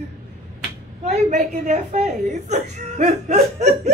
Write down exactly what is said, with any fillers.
Why are you making that face?